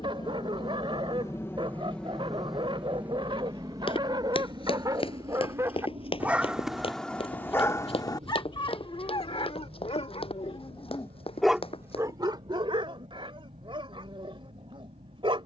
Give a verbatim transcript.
(no speech)